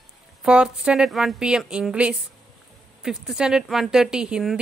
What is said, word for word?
fourth standard one P M English, fifth standard one thirty Hindi.